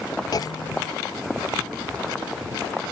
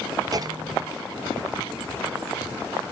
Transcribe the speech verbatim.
(no speech)